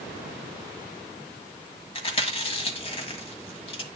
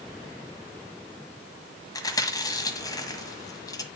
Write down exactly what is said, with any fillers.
(no speech)